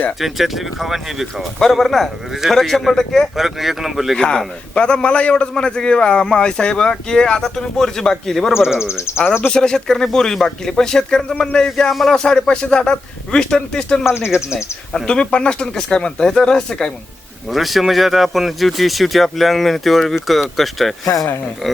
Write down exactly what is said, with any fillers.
त्यांच्यातली बी खावा आणि हे बी खावा, बरोबर ना, फरक शंभर टक्के फरक एक नंबर लगेच. आता मला एवढंच म्हणायचं की साहेब की आता तुम्ही बोरीची बाग केली, बरोबर, आता दुसऱ्या शेतकऱ्याने बोरीची बाग केली, पण शेतकऱ्यांचं म्हणणं आहे की आम्हाला साडेपाचशे झाडात वीस टन तीस टन माल निघत नाही आणि तुम्ही पन्नास टन कसं काय म्हणता, ह्याचं रहस्य काय? मग रहस्य म्हणजे आता आपण शेवटी शेवटी आपल्या मेहनतीवर बी कष्ट आहे.